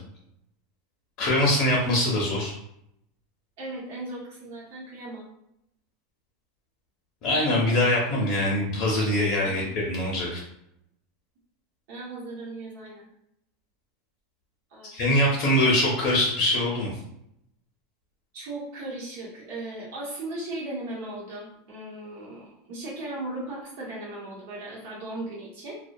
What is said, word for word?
Kremasını yapması da zor. Evet, en zor kısım zaten krema. Aynen, bir daha yapmam yani. Hazır diye yani yaparım, ne olacak? Ben hazırlarını yeriz aynen. Ay. Senin yaptığın böyle çok karışık bir şey oldu mu? Çok karışık. Ee, aslında şey denemem oldu. Hmm, şeker hamurlu pasta denemem oldu böyle özel doğum günü için.